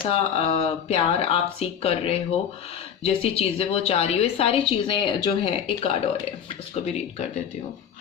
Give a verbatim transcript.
प्यार आप सीख कर रहे हो, जैसी चीज़ें वो चाह रही हो, ये सारी चीज़ें जो है। एक कार्ड और है, उसको भी रीड कर देती हूँ।